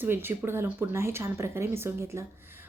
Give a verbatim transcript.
वेलची पूड घालून पुन्हा हे छान प्रकारे मिसळून घेतलं.